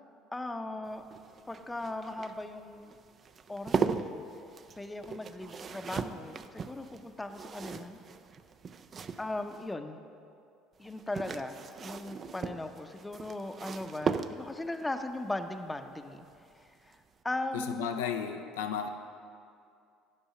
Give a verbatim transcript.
Ah, pagka mahaba yung oras ko, pwede ako mag-leave sa trabaho. Siguro pupunta ako sa kanila. Um, yun. Yun talaga. Yung pananaw ko. Siguro, ano ba? Hindi ko kasi naranasan yung banding-banding eh. Kung Um, sa bagay, tama